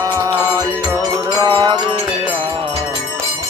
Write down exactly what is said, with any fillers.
Gaur Radhe